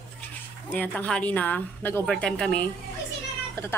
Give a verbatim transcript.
Ayan, tanghali na. Nag-overtime kami.